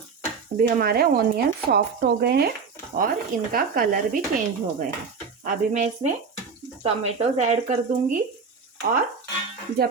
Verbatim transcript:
अभी हमारे onion soft हो गए हैं और इनका कलर भी चेंज हो गया है। अभी मैं इसमें टमेटोज ऐड कर दूंगी और जब